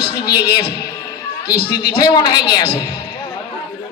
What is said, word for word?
কিস্তি দিয়ে গিয়েছে, কিস্তি দিতেই মনে হয় গিয়েছে।